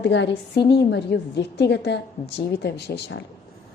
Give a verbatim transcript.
గారి సినీ మరియు వ్యక్తిగత జీవిత విశేషాలు.